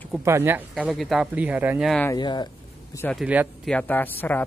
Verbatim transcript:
cukup banyak. Kalau kita peliharanya ya bisa dilihat di atas seratus